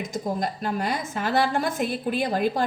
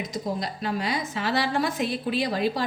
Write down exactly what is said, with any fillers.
எடுத்துக்கோங்க. நம்ம சாதாரணமாக செய்யக்கூடிய வழிபாடு